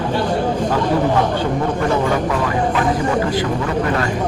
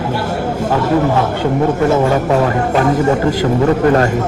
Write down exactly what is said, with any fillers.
आतून हा शंभर रुपयाला वडापाव आहे. पाण्याची बॉटल शंभर रुपयाला आहे.